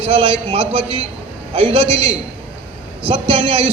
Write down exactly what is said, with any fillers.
देशाला एक महत्त्वाची आयुध दिली, सत्य आणि